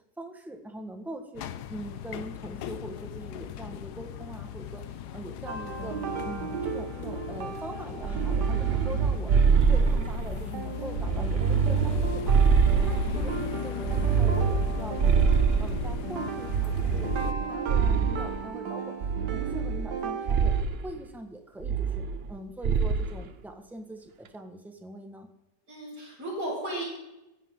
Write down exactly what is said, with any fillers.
方式，然后能够去嗯跟同事或者说就是有这样的一个沟通啊，或者说呃有这样的一个嗯这种这种呃方法也好，然后也能够让我就更加的就是能够找到一个一个相似的。也可以就是嗯做一做这种表现自己的这样的一些行为呢？嗯，如果会议